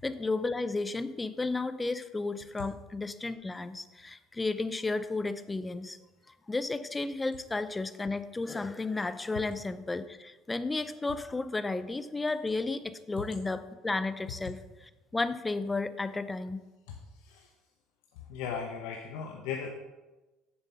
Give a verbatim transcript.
With globalization, people now taste fruits from distant lands, creating shared food experience. This exchange helps cultures connect through something natural and simple. When we explore fruit varieties, we are really exploring the planet itself, one flavor at a time. Yeah, you're right. You know, there